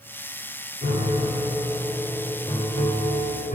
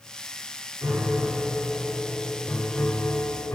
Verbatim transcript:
(no speech)